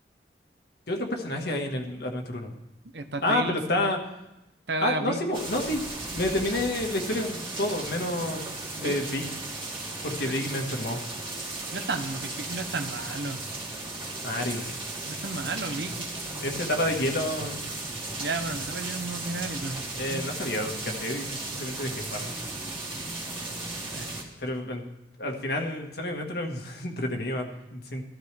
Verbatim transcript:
¿Qué otro personaje hay en el Adventure uno? Está ah, Tails, pero está... está ah, no, sí, no, sí. Me terminé la historia todo, menos eh, Big. Porque Big me enfermó. No es tan, no es tan malo. Mario. No es tan malo, Big. Esa etapa de hielo... Ya, bueno, se ve bien ordinario. Eh, no sabía qué hacer. Se ve que pasa. Pero al final Sonic Adventure es entretenido. Sin